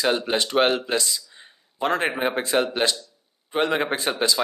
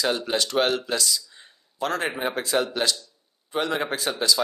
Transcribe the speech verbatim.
plus twelve plus one hundred eight megapixel plus twelve megapixel plus five